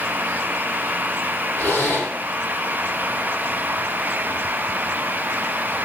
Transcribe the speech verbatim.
(no speech)